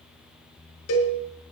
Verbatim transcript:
(no speech)